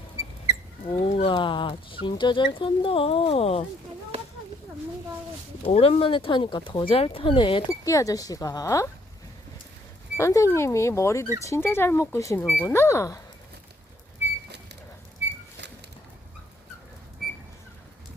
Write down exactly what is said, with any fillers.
우와, 진짜 잘 탄다. 자전거 타기 전문가 하거든. 오랜만에 타니까 더 잘 타네, 토끼 아저씨가. 선생님이 머리도 진짜 잘 묶으시는구나.